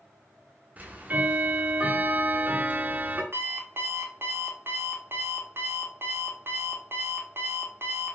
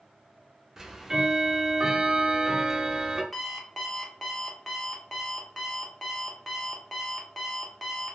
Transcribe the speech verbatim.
(no speech)